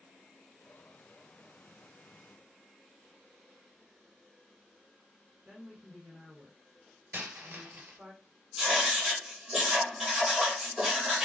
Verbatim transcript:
Then we can begin our work. And we can spark